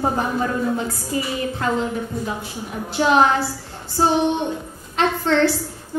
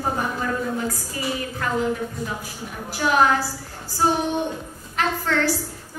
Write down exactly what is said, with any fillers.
pa ba ang marunong mag-skate? How will the production adjust? So, at first,